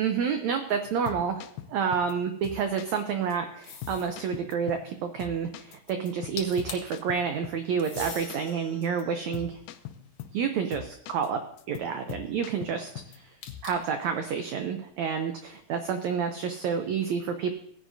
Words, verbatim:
Mm-hmm. Nope, that's normal, um, because it's something that almost to a degree that people can, they can just easily take for granted, and for you it's everything, and you're wishing you can just call up your dad and you can just have that conversation, and that's something that's just so easy for people